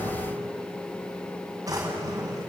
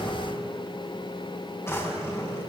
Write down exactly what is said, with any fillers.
(no speech)